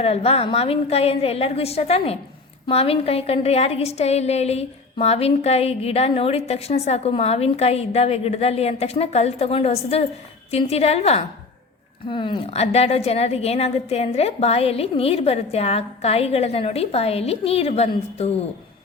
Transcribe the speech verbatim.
ಅಲ್ವಾ. ಮಾವಿನಕಾಯಿ ಅಂದರೆ ಎಲ್ಲರಿಗೂ ಇಷ್ಟ ತಾನೆ. ಮಾವಿನಕಾಯಿ ಕಂಡ್ರೆ ಯಾರಿಗಿಷ್ಟ ಇಲ್ಲ ಹೇಳಿ. ಮಾವಿನಕಾಯಿ ಗಿಡ ನೋಡಿದ ತಕ್ಷಣ ಸಾಕು, ಮಾವಿನಕಾಯಿ ಇದ್ದಾವೆ ಗಿಡದಲ್ಲಿ ಅಂದ ತಕ್ಷಣ ಕಲ್ಲು ತೊಗೊಂಡು ಹೊಸದು ತಿಂತೀರಲ್ವಾ. ಅಡ್ಡಾಡೋ ಜನರಿಗೆ ಏನಾಗುತ್ತೆ ಅಂದರೆ ಬಾಯಲ್ಲಿ ನೀರು ಬರುತ್ತೆ. ಆ ಕಾಯಿಗಳನ್ನು ನೋಡಿ ಬಾಯಲ್ಲಿ ನೀರು ಬಂತು.